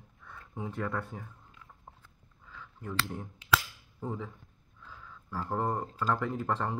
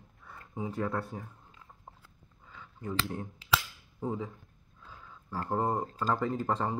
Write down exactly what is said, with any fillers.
mengunci atasnya, tinggal giniin, oh, udah. Nah kalau kenapa ini dipasang dulu